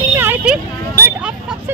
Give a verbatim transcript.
में आई थी, बट अब सबसे